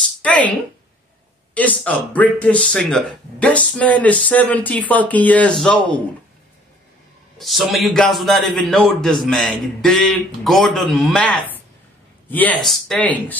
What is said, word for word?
Sting is a British singer. This man is seventy fucking years old. Some of you guys will not even know this man. You dig? Gordon Math. Yes, Sting.